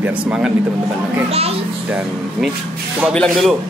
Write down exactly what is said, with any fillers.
biar semangat nih teman-teman, oke? Okay? Dan ini coba bilang dulu.